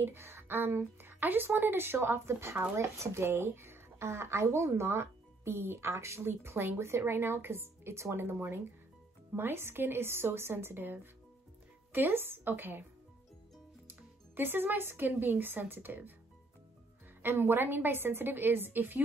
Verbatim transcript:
Um, I just wanted to show off the palette today. Uh, I will not be actually playing with it right now because it's one in the morning. My skin is so sensitive. This, okay. This is my skin being sensitive. And what I mean by sensitive is if you